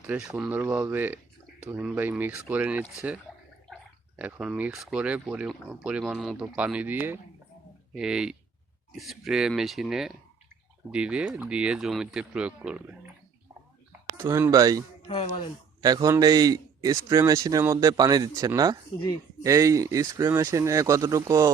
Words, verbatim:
সুন্দরভাবে তুহিন ভাই মিক্স করে নিচ্ছে। এখন মিক্স করে পরিমাণ মতো পানি দিয়ে এই স্প্রে মেশিনে দিবে, দিয়ে জমিতে প্রয়োগ করবে। তুহিন ভাই, এখন এই স্প্রে মেশিনের মধ্যে পানি দিচ্ছেন না? জি। এই স্প্রে মেশিনে কতটুকু